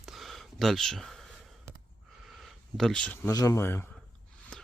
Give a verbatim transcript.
Дальше. Дальше нажимаем.